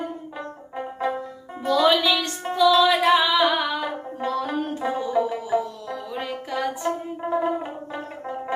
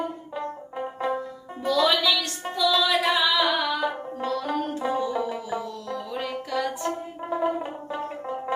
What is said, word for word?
বলিস তোরা বন্ধুর কাছে।